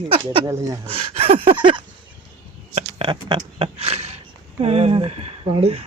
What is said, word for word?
Biar nyala.